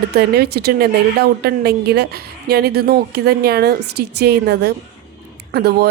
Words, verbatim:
അടുത്ത് തന്നെ വെച്ചിട്ടുണ്ട്. എന്തെങ്കിലും ഡൗട്ട് ഉണ്ടെങ്കിൽ ഞാനിത് നോക്കി തന്നെയാണ് സ്റ്റിച്ച് ചെയ്യുന്നത്. അതുപോലെ